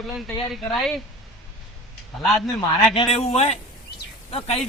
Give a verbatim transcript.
તૈયારી કરાઈ ભલા આદમી મારા ઘરે એવું હોય તો કઈ